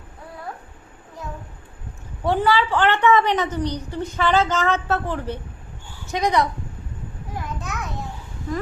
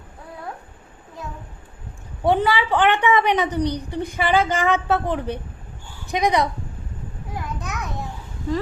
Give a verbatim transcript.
অন্য আর পড়াতে হবে না, তুমি তুমি সারা গা হাত পা করবে। ছেড়ে দাও।